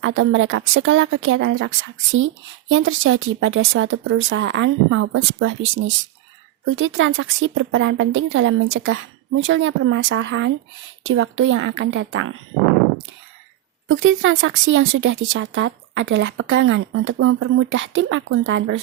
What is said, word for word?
atau merekap segala kegiatan transaksi yang terjadi pada suatu perusahaan maupun sebuah bisnis. Bukti transaksi berperan penting dalam mencegah munculnya permasalahan di waktu yang akan datang. Bukti transaksi yang sudah dicatat adalah pegangan untuk mempermudah tim akuntan